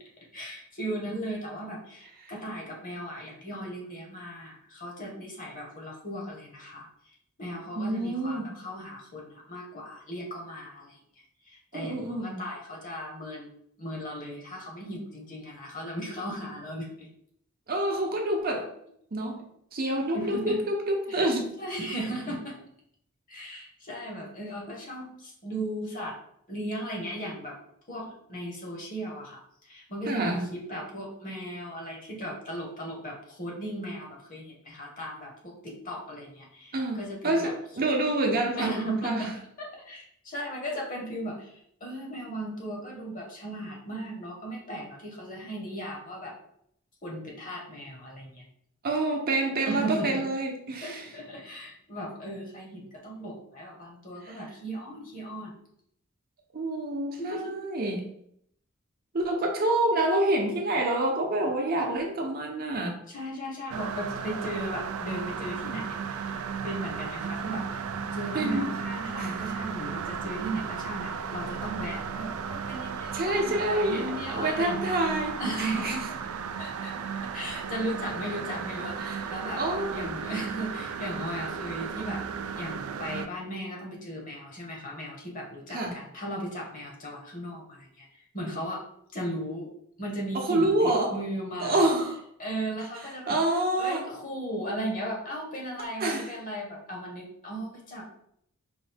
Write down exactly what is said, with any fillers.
ฟีลนั้นเลยแต่ว่าแบบกระต่ายกับแมวอ่ะอย่างที่ออยเลี้ยงเลี้ยงมาเขาจะนิสัยแบบคนละขั้วกันเลยนะคะแมวเขาอืก็จะมีความแบบมเข้าหาคนอะมากกว่าเรียกก็มาอะไรอย่างเงี้ยแต่อืมอืมอย่างน้องกระต่ายเขาจะเมินเมินเราเลยถ้าเขาไม่หิวจริงๆอะนะเขาจะไม่เข้าหาเราเลย เออเขาก็ดูแบบเนาะเคี้ยวนุบนุบนุบนุบนุบเดินใช่ใช่แบบเออเราก็ชอบดูสัตว์เลี้ยงอะไรเงี้ยอย่างแบบพวกในโซเชียลอะค่ะมันก็จะค่ะมีคลิปแบบพวกแมวอะไรที่แบบตลกตลกแบบโคดดิ้งแมวแบบเคยเห็นไหมคะตามแบบพวกติ๊กต็อกอะไรเงี้ยเออก็จะเป็นเออแบบคลิป ดูดูเหมือนกันค่ะค่ะ ใช่มันก็จะเป็นฟีลแบบเออแมวบางตัวก็ดูแบบฉลาดมากเนาะก็ไม่แปลกเนาะที่เขาจะให้นิยามว่าแบบคนเป็นทาสแมวอะไรเงี้ย เออเป็นเป็นร้อยเปอร์เซ็นต์เลย แบบเออใครเห็นก็ต้องหลงไหมแบบบางตัวก็แบบขี้อ้อนขี้อ้อนอืมใช่เราก็ชอบนะเราเห็นที่ไหนแล้วเราก็แบบว่าอยากเล่นกับมันอ่ะใช่ใช่ใช่แบบแบบไปเจอแบบเดินไปเจอที่ไหนเป็นเหมือนกันนะคะที่แบบเจอแมวข้างทางก็ช่างหรือจะเจอที่ไหนก็ช่างอะเราจะต้องแวะเออเป็นยังไงใช่บ้างใช่เมียวเมียวไปอะไรอย่างเงี้ย ทักทาย จะรู้จักไม่รู้จักไม่รู้แล้วแบบโอ้อย่างอย่างน้อยอะเคยที่แบบอย่างไปบ้านแม่ก็ต้องไปเจอแมวใช่ไหมคะแมวที่แบบรู้จักกันค่ะถ้าเราไปจับแมวจรข้างนอกมาอย่างเงี้ยเหมือนเขาอะจะรู้มันจะมีอ๋อเขากลิ่นติดรู้เหรอมือมาโอ้เออแล้วเขาก็จะแบอ๋บเอ้ยอขู่อะไรอย่างเงี้ยแบบเอ้าเป็นอะไรวันนี้เป็นอะไรแบบเอามันนึกเอ้าไปจับ